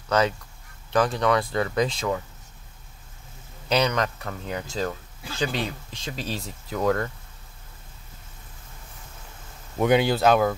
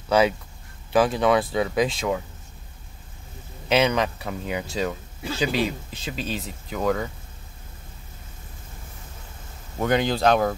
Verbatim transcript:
like Dunkin' Donuts, they're the base, sure. And might come here too. It should be it should be easy to order. We're gonna use our